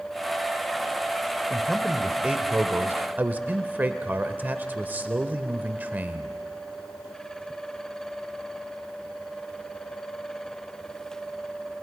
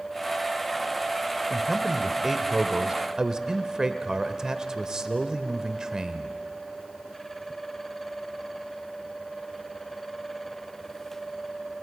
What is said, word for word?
In company with eight hobos, I was in a freight car attached to a slowly moving train.